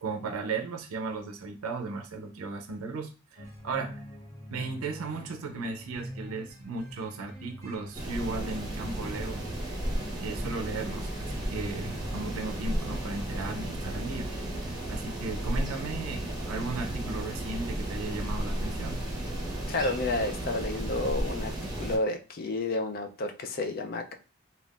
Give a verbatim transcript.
como para leerlo, se llama Los Deshabitados, de Marcelo Quiroga Santa Cruz. Ahora, me interesa mucho esto que me decías, que lees muchos artículos. Yo igual en mi campo leo, eh, suelo leerlos, así que cuando tengo tiempo, ¿no?, para enterarme y estar al día. Así que coméntame algún artículo reciente que te haya llamado la atención. Claro, mira, estaba leyendo un artículo de aquí de un autor que se llama